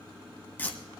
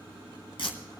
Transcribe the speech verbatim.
(no speech)